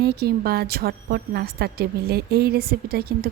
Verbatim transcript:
কিংবা ঝটপট নাস্তার টেবিলে এই রেসিপিটা কিন্তু